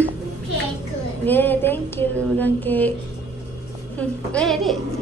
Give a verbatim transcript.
Cake. Yeah, thank you, Udon cake. Where is it?